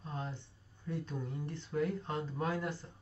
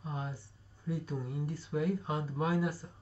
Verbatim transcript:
uh, written in this way, and minus